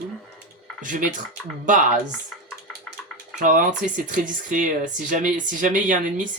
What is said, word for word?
Je vais mettre base. Genre vraiment, tu sais, c'est très discret. Si jamais, si jamais il y a un ennemi, c'est